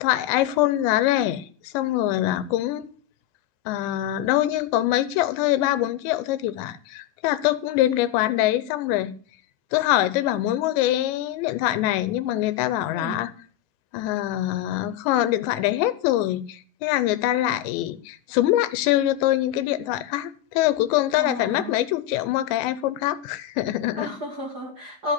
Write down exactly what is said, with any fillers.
thoại iPhone giá rẻ, xong rồi là cũng ờ, đâu như có mấy triệu thôi, ba bốn triệu thôi thì phải. Thế là tôi cũng đến cái quán đấy, xong rồi tôi hỏi, tôi bảo muốn mua cái điện thoại này, nhưng mà người ta bảo là ờ, kho điện thoại đấy hết rồi. Thế là người ta lại súng lại sale cho tôi những cái điện thoại khác. Thế rồi cuối cùng tôi lại phải mất mấy chục triệu mua cái iPhone khác. Ờ,